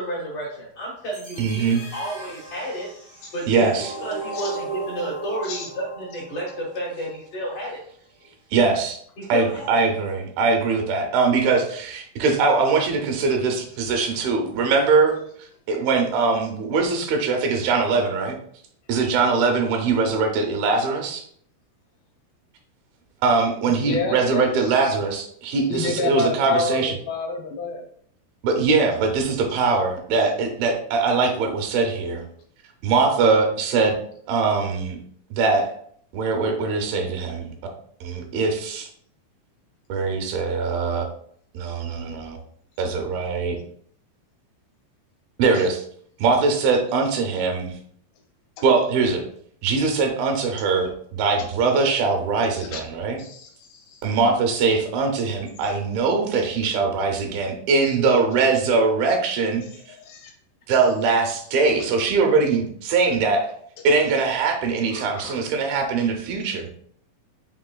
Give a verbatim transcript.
resurrection. I'm telling you, mm-hmm. he always had it, but yes. because he wasn't given the authority, doesn't neglect the fact that he still had it. Yes, I I agree. I agree with that. Um, because because I, I want you to consider this position too. Remember it, when um, where's the scripture? I think it's John eleven, right? Is it John eleven when he resurrected Lazarus? Um, when he yeah. resurrected Lazarus, he this is, it was a conversation. But yeah, but this is the power that that I, I like what was said here. Martha said um, that where, where where did it say to him? If where he said uh, no no no no that's it right. There it is. Martha said unto him, well here's it. Jesus said unto her, thy brother shall rise again, right? And Martha saith unto him, I know that he shall rise again in the resurrection the last day. So she already saying that it ain't gonna happen anytime soon. It's gonna happen in the future.